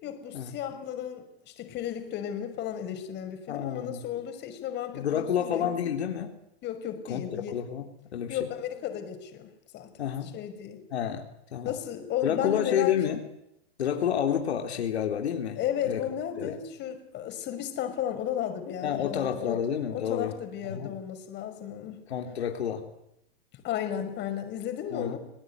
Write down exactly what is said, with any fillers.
Yok, bu Evet. siyahların işte kölelik dönemini falan eleştiren bir film ama Ha. nasıl olduysa içine vampir Dracula konusu da falan yok. değil değil mi? Yok yok, Kont değil Dracula değil. falan. Öyle bir Yok, şey. Amerika'da geçiyor zaten, Aha. şey değil. Ha, tamam. Nasıl? O, ben de Dracula şey değil merak. mi? Dracula Avrupa şey galiba değil mi? Evet, Ee, o nerede? karakteri. Şu Sırbistan falan oralarda bir Ha, yerde o herhalde. taraflarda O, değil mi? o tarafta Doğru. bir yerde Aha. olması lazım onun. Kont Dracula. Aynen aynen. İzledin mi Ha. onu?